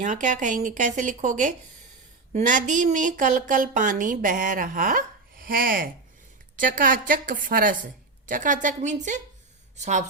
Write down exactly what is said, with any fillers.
यहाँ क्या कहेंगे, कैसे लिखोगे, नदी में कल कल पानी बह रहा है, चकाचक फरस, चकाचक मीन्स साफ